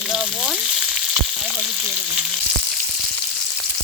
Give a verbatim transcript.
লবণ আর হলুদ দিয়ে দেবো।